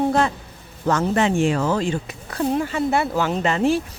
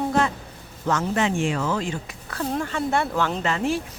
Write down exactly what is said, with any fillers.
왕단이에요. 이렇게 큰 한 단 왕단이